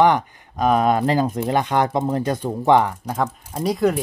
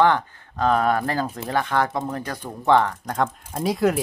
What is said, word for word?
ว่าในหนังสือราคาประเมินจะสูงกว่านะครับอันนี้คือ